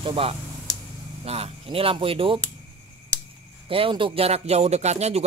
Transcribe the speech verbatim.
Coba. Nah, ini lampu hidup. Oke, untuk jarak jauh dekatnya juga